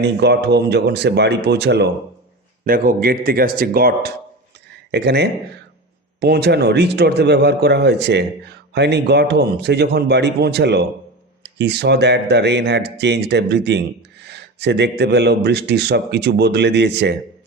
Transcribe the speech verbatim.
Goat home যখন সে বাড়ি পৌঁছালো, দেখো গেট থেকে আসছে গট, এখানে পৌঁছানো রিচড অর্থে ব্যবহার করা হয়েছে। হয়নি গট হোম, সে যখন বাড়ি পৌঁছালো। হি saw that the rain had changed everything, সে দেখতে পেল বৃষ্টি সব কিছু বদলে দিয়েছে।